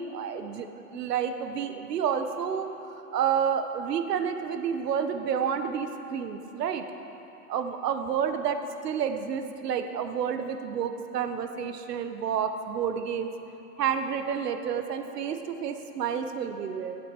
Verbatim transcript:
uh, j- like we we also uh, reconnect with the world beyond these screens, right? A, a world that still exists, like a world with books, conversation, walks, board games, handwritten letters, and face to face smiles will be there.